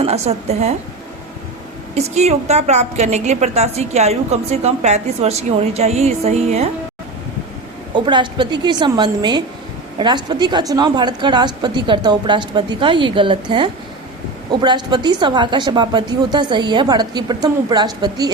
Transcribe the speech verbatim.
असत्य है। इसकी योग्यता प्राप्त करने के लिए प्रत्याशी की आयु कम से कम पैंतीस वर्ष की होनी चाहिए, ये सही है। उपराष्ट्रपति के संबंध में राष्ट्रपति का चुनाव भारत का राष्ट्रपति करता है उपराष्ट्रपति का, ये गलत है। उपराष्ट्रपति सभा का सभापति होता है, सही है। भारत की प्रथम उपराष्ट्रपति